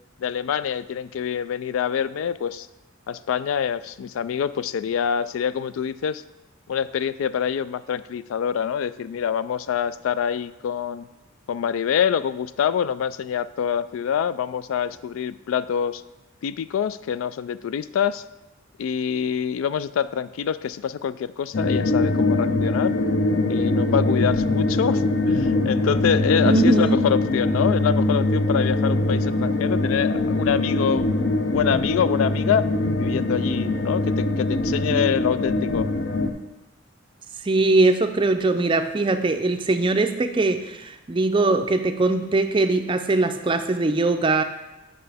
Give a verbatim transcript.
de Alemania y tienen que venir a verme, pues a España, y a mis amigos, pues sería, sería como tú dices, una experiencia para ellos más tranquilizadora, ¿no? Decir, mira, vamos a estar ahí con, con Maribel o con Gustavo, nos va a enseñar toda la ciudad, vamos a descubrir platos típicos que no son de turistas y, y vamos a estar tranquilos, que si pasa cualquier cosa ella sabe cómo reaccionar y nos va a cuidar mucho. Entonces, eh, así es la mejor opción, ¿no? Es la mejor opción para viajar a un país extranjero, tener un amigo, buen amigo, buena amiga viviendo allí, ¿no? Que te, que te enseñe lo auténtico. Sí, eso creo yo. Mira, fíjate, el señor este que digo, que te conté que hace las clases de yoga,